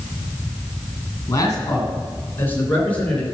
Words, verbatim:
Last up, as the representative